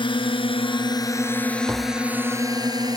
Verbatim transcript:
(no speech)